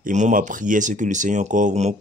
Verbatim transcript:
Et moi, ma prière, c'est que le Seigneur encore